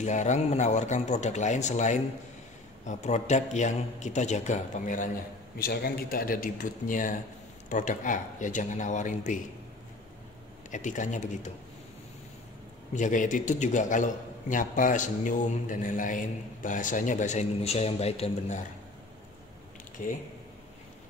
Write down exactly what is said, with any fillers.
Dilarang menawarkan produk lain selain uh, produk yang kita jaga pamerannya. Misalkan kita ada di boothnya produk A, ya jangan nawarin B. Etikanya begitu. Menjaga attitude juga kalau nyapa, senyum, dan lain-lain, bahasanya bahasa Indonesia yang baik dan benar. Oke.